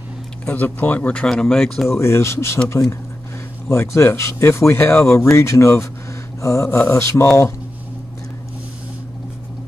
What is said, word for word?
The point we're trying to make, though, is something like this. If we have a region of uh, a small